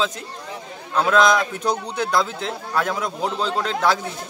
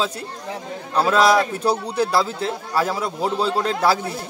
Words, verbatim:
আমরা পৃথক বুথের দাবিতে আজ আমরা ভোট বয়কটের ডাক দিয়েছি।